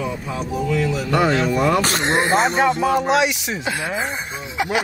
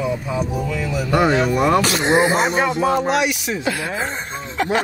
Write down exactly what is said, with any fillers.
Oh, Pablo, we ain't letting that happen. I got my license, man.